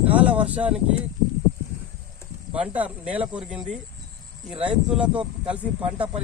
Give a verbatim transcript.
కాల వర్షానికి పంట నేల కొరిగింది. ఈ రైతులతో కలిసి పంట